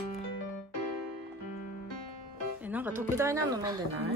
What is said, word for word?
え、なんか特大なの飲んでない？